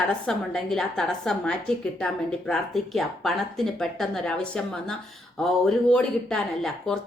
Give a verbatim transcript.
തടസ്സമുണ്ടെങ്കിൽ ആ തടസ്സം മാറ്റി കിട്ടാൻ വേണ്ടി പ്രാർത്ഥിക്കുക. പണത്തിന് പെട്ടെന്നൊരാവശ്യം വന്ന ഒരു കോടി കിട്ടാനല്ല, കുറച്ച്